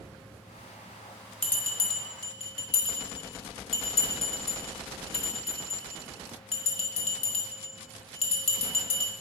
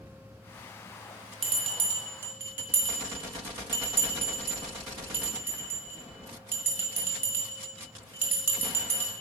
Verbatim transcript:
(no speech)